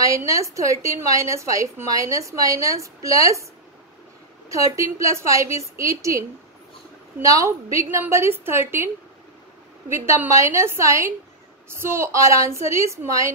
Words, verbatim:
Minus thirteen minus five, minus minus plus thirteen plus five is eighteen. Now big number is thirteen with the minus sign, so our answer is minus